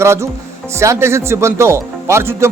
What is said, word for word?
రాజు sanitation సిబ్బందితో పారిశుద్ధ్యం